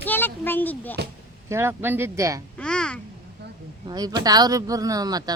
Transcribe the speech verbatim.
ಕೇಳಕ್ ಬಂದಿದ್ದೆ ಕೇಳಕ್ ಬಂದಿದ್ದೆ ಹಾ ಇಪ್ಪಟ್ಟು ಅವ್ರಿಬ್ಬರನ್ನು ಮಾತಾಡ